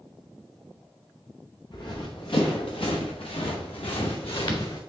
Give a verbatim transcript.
(no speech)